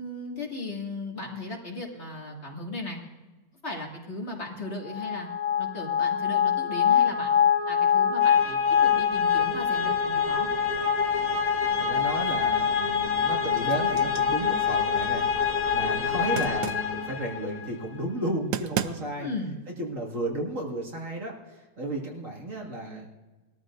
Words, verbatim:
Ừm, thế thì bạn thấy là cái việc mà cảm hứng này này, có phải là cái thứ mà bạn chờ đợi hay là nó, kiểu, bạn chờ đợi nó tự đến hay là bạn là cái thứ mà bạn phải tích cực đi tìm kiếm và rèn luyện cho mới có? Thật ra nói là nó tự đến thì nó cũng đúng một phần bạn ạ, mà nói là mình phải rèn luyện thì cũng đúng luôn chứ hông có sai. Ừm. Nói chung là vừa đúng mà vừa sai đó, tại vì căn bản á là